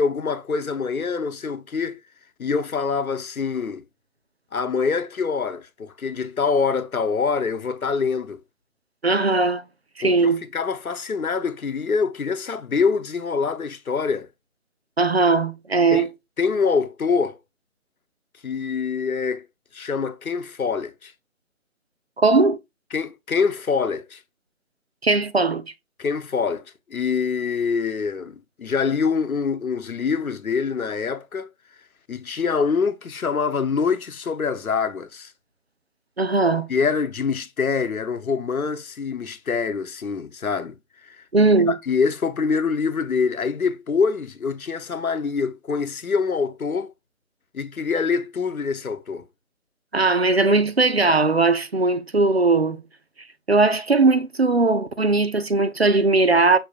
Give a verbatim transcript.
alguma coisa amanhã, não sei o quê. E eu falava assim, amanhã que horas? Porque de tal hora a tal hora eu vou estar lendo. Aham, Porque eu sim. ficava fascinado, eu queria, eu queria saber o desenrolar da história. Aham, é. Tem, tem um autor que é, chama Ken Follett. Como? Ken, Ken Follett. Ken Follett. Ken Follett. E já li um, um, uns livros dele na época, e tinha um que chamava Noite sobre as Águas, Aham. que era de mistério, era um romance mistério, assim, sabe? Hum. E esse foi o primeiro livro dele. Aí depois eu tinha essa mania, conhecia um autor e queria ler tudo desse autor. Ah, mas é muito legal. Eu acho muito. Eu acho que é muito bonito, assim, muito admirável.